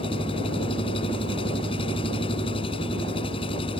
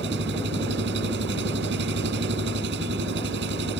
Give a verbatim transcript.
(no speech)